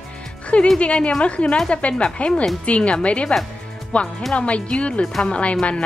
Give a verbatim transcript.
คือจริงๆอันเนี้ยมันคือน่าจะเป็นแบบให้เหมือนจริงอ่ะไม่ได้แบบหวังให้เรามายืดหรือทำอะไรมันนะ